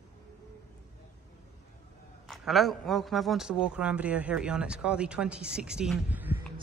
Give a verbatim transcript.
Hello, welcome everyone to the walk around video here at your next car, the twenty sixteen